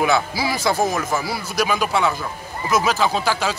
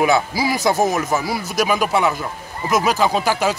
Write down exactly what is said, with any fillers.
Là. Nous, nous savons où on le vend. Nous ne vous demandons pas l'argent. On peut vous mettre en contact avec